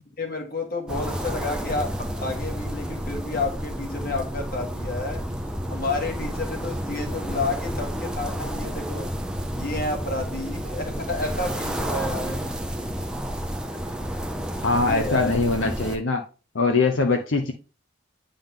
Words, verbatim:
ये मेरे को तो बहुत अच्छा लगा कि आप भागे भी, लेकिन फिर भी आपके टीचर ने आपका साथ दिया है। हमारे टीचर ने तो स्टेज पर बुला के सबके सामने कि देखो ये है अपराधी, ऐसा ऐसा फील कराया है। हाँ, सही है ऐसा यार। नहीं होना चाहिए ना। और ये सब अच्छी चीज